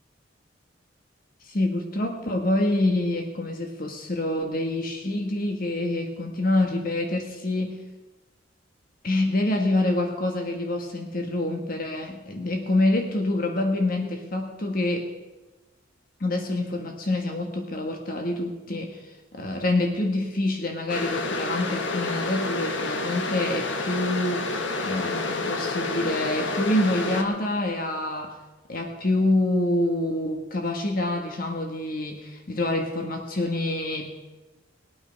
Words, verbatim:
Sì, purtroppo poi è come se fossero dei cicli che continuano a ripetersi e deve arrivare qualcosa che li possa interrompere. E come hai detto tu, probabilmente il fatto che adesso l'informazione sia molto più alla portata di tutti, eh, rende più difficile magari portare avanti alcune narrative perché la gente è più, eh, come posso dire, è più invogliata e ha, e ha più capacità, diciamo, di, di trovare informazioni